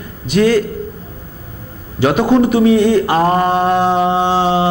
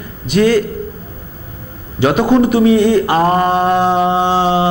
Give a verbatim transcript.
যে যতক্ষণ তুমি এই আ